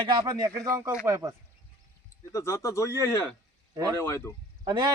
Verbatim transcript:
આપણે નીકળી જવાનું કયું પાઇપ એ તો જતો જોઈએ છે. અને